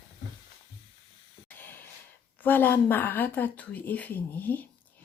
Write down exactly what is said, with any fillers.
Voilà, ma ratatouille est finie.